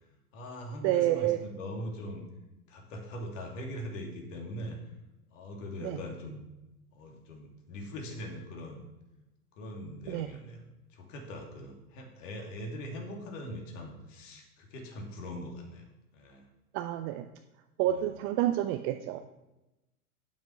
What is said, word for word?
아 한국에서 네. 마시면 너무 좀 답답하고 다 획일화돼 있기 때문에 어 그래도 네. 약간 좀 어 좀 리프레시 되는 그런 그런 네. 내용이었네요. 좋겠다. 그 행 애 애들이 행복하다는 게 참 그게 참 부러운 것 같네요. 예. 아 네. 뭐든 네. 장단점이 있겠죠.